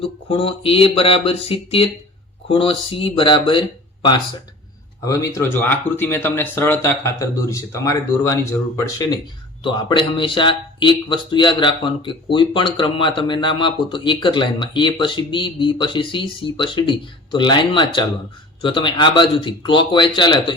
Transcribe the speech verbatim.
તો ખૂણો એ બરાબર સિત્તેર, ખૂણો સી બરાબર પાસઠ. હવે મિત્રો જો આકૃતિ મેં તમને સરળતા ખાતર દોરી છે, તમારે દોરવાની જરૂર પડશે નહીં. તો આપણે હંમેશા એક વસ્તુ યાદ રાખવાનું કે કોઈ પણ ક્રમમાં તમે નામ આપો તો એક જ લાઈનમાં એ પછી બી, બી પછી સી, સી પછી ડી, તો લાઈનમાં જ ચાલવાનું. જો તમે આ બાજુથી ક્લોકવાઇઝ ચાલ્યા તો